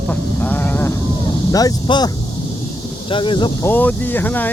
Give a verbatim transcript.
아, 나이스 파. 자, 그래서 버디 하나에